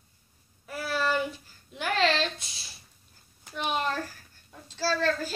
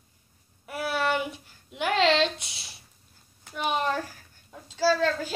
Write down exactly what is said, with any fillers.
And let's, let's go over here.